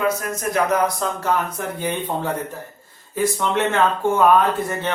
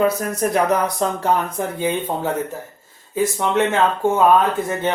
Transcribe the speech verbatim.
Percent से ज्यादा सम का आंसर यही फॉर्मूला देता है। इस मामले में आपको आर की जगह